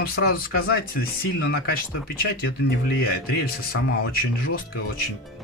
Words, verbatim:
Сразу сказать, сильно на качество печати это не влияет. Рельса сама очень жесткая, очень